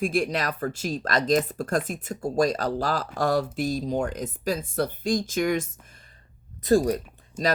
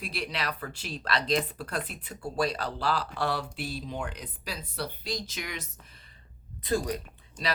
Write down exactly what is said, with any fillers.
could get now for cheap, I guess, because he took away a lot of the more expensive features to it.